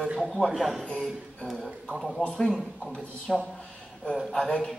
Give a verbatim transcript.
beaucoup regardé. Et euh, quand on construit une compétition euh, avec